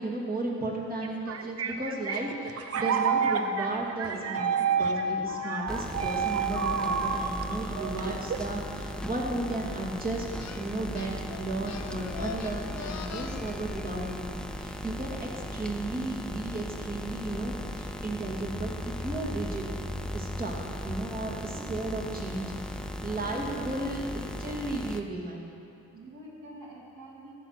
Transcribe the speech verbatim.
you know more important than intelligence, because life does not reward the smart per- smartest person even more all the time. You know, it rewards the one who can uh, just you know bend, learn, or unlearn and move forward without limits. You can extremely be extremely you know intelligent, but if you are rigid, stuck, you know, or scared of change, life will still leave you behind.